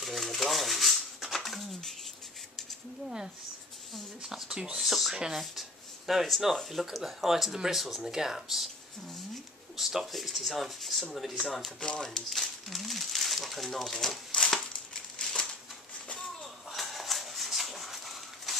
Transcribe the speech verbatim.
doing the blind. Mm. Yes. Oh, it's not it's too suctiony. No, it's not. If you look at the height of the mm. bristles and the gaps, mm. it'll stop it. It's designed. Some of them are designed for blinds, mm. like a nozzle.